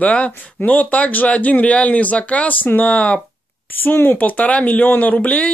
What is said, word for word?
да, но также один реальный заказ на сумму полтора миллиона рублей.